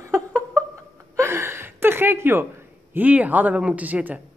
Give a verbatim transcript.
Te gek joh. Hier hadden we moeten zitten.